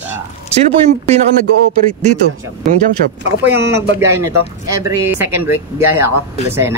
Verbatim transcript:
Ah. Sino po yung pinaka nag-ooperate dito? Ng junk shop? Ako po yung nagbabiyahe nito. Every second week, biyahe ako. Lucena.